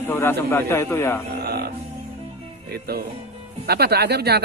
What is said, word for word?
Keberhasilan baca itu ya. Uh, itu. Apa ada agamnya?